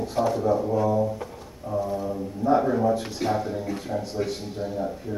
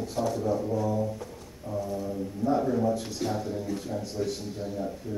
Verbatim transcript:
We'll talk about, well, um, not very much is happening in translation during that period.